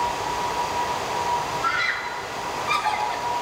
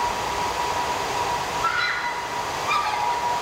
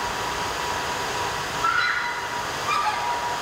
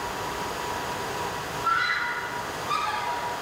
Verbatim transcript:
(no speech)